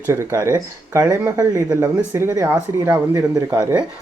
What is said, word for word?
இருக்காரு. கலைமகள் இதழில் வந்து சிறுகதை ஆசிரியராக வந்து இருந்திருக்காரு.